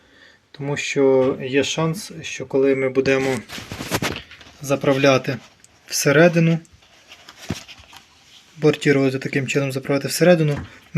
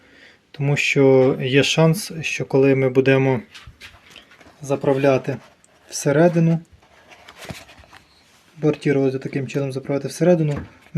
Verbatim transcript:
Тому що є шанс, що коли ми будемо заправляти всередину, бортірувати таким чином, заправляти всередину,